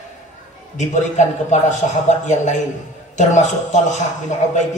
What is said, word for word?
diberikan kepada sahabat yang lain, termasuk Talha bin Ubaidillah